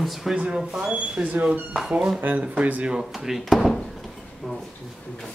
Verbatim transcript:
three zero five, three zero four and three zero three.